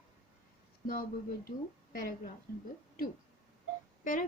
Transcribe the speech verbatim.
Now we will do paragraph number two. Paragraph